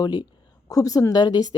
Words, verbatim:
खूप सुंदर दिसते.